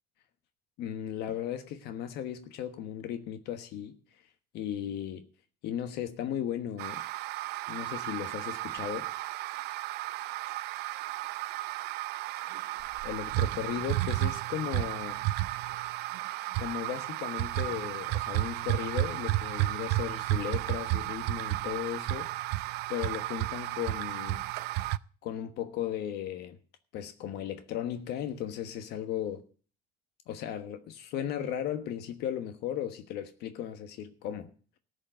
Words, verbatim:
Mm, La verdad es que jamás había escuchado como un ritmito así y, y no sé, está muy bueno, ¿eh? No sé si los has escuchado. Electrocorridos, pues es como, como básicamente, o sea, un corrido, lo que vendría a ser su letra, su ritmo y todo eso, pero lo juntan con, con un poco de, pues como electrónica, entonces es algo, o sea, r- suena raro al principio a lo mejor, o si te lo explico me vas a decir cómo.